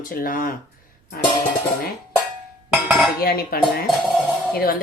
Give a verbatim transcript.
வச்சிடலாம் அப்படின்ட்டுங்க பிரியாணி பண்ணேன். இது வந்து